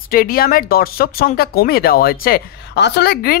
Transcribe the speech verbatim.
স্টেডিয়ামের দর্শক সংখ্যা কমিয়ে দেওয়া হয়েছে। আসলে গ্রিন